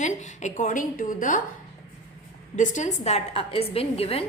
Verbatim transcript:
according to the distance that uh, is been given